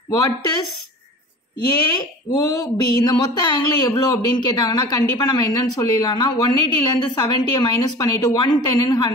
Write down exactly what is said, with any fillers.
What is A O B? இந்த மொத்த angle எவ்வளோ அப்படின்னு கேட்டாங்கன்னா கண்டிப்பாக நம்ம என்னன்னு சொல்லிடலாம்னா one eighty லேருந்து seventy மைனஸ் பண்ணிட்டு one ten